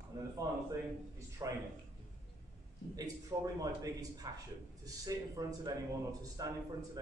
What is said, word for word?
And then the final thing is training. It's probably my biggest passion, to sit in front of anyone or to stand in front of